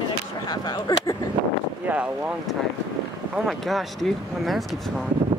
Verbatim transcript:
An extra half hour. Yeah, a long time. Oh my gosh, dude, my mask keeps falling.